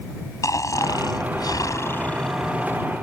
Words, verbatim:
(no speech)